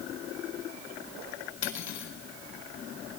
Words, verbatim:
(no speech)